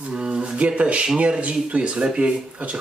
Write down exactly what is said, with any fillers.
G T śmierdzi, tu jest lepiej.